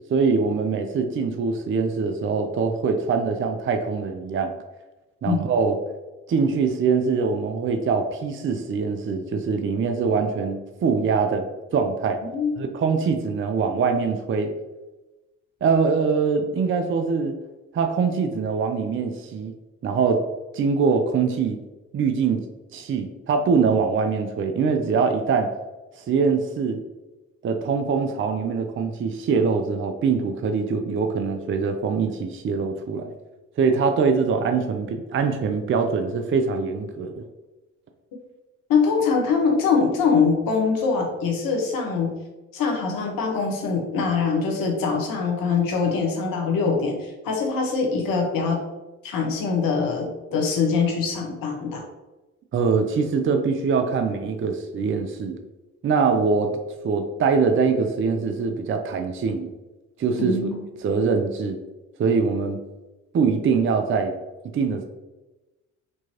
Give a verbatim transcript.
所以我们每次进出实验室的时候，都会穿得像太空人一样。然后进去实验室，我们会叫 P 四实验室，就是里面是完全负压的状态，就是空气只能往外面吹。呃呃，应该说是它空气只能往里面吸，然后经过空气滤净器，它不能往外面吹，因为只要一旦实验室的通风槽里面的空气泄漏之后，病毒颗粒就有可能随着风一起泄漏出来，所以它对这种安全安全标准是非常严格的。那通常他们这种这种工作也是像像好像办公室那样，就是早上可能九点上到六点，还是它是一个比较弹性的的时间去上班的？呃，其实这必须要看每一个实验室。那我所待的这一个实验室是比较弹性，就是属于责任制，所以我们不一定要在一定的